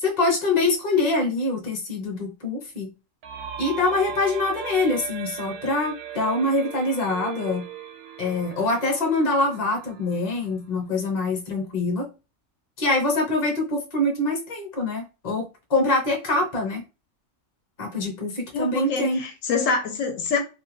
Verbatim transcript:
Você pode também escolher ali o tecido do puff e dar uma repaginada nele, assim, só pra dar uma revitalizada. É, ou até só mandar lavar também, uma coisa mais tranquila. Que aí você aproveita o puff por muito mais tempo, né? Ou comprar até capa, né? Capa de puff que Não, também porque tem. Você sabe, você, você